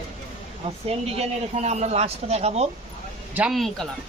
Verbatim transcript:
আর same ডিজাইনের এখানে আমরা লাস্টে দেখাবো জাম কালার।